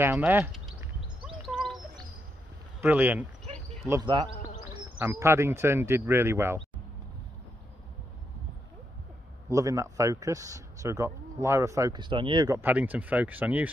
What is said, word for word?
Down there. Brilliant. Love that. And Paddington did really well. Loving that focus. So we've got Lyra focused on you, we've got Paddington focused on you.